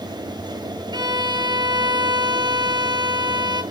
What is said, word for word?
(no speech)